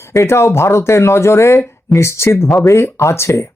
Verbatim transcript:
এটাও ভারতের নজরে নিশ্চিতভাবেই আছে।